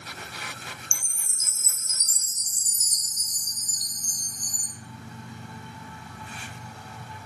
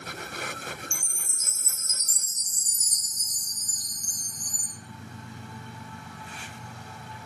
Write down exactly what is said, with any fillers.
(no speech)